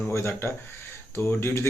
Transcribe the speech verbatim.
ওয়েদারটা। তো ডিউটিতে